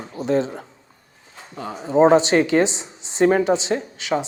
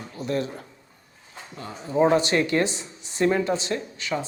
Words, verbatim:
ওদের রড আছে AKS, cement আছে শাহ